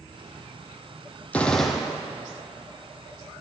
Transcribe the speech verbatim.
(no speech)